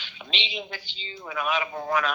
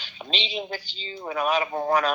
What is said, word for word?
a meeting with you, and a lot of them want to